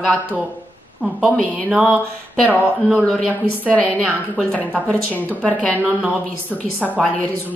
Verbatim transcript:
pagato un po' meno, però non lo riacquisterei neanche quel trenta per cento perché non ho visto chissà quali risultati.